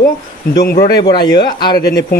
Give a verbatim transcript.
dong brode borayo are deni